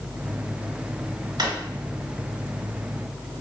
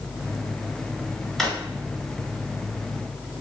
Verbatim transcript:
(no speech)